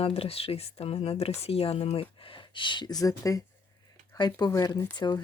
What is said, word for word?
над рашистами, над росіянами за те, хай повернеться